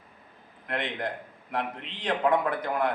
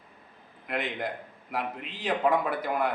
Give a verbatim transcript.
நிலையில் நான் பெரிய படம் படைத்தவனாக